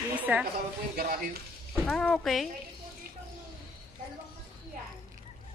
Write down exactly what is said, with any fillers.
Isa. Kasama po yung garahe. Ah, okay.